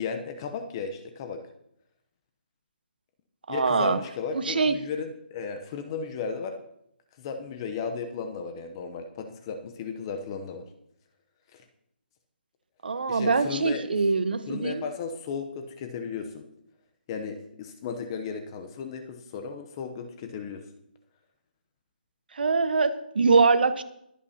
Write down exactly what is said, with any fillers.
Yani e, kabak ya işte kabak. Ya Aa, kızarmış bu kabak. Bu şey mücverin e, fırında mücver de var. Kızartma mücver. Yağda yapılan da var yani normal. Patates kızartması gibi kızartılan da var. aa İşte ben fırında şey e, nasıl fırında diyeyim? yaparsan soğukla tüketebiliyorsun. Yani ısıtma tekrar gerek kalmıyor. Fırında yapıyorsun sonra onu soğukla tüketebiliyorsun. Ha, ha, yuvarlak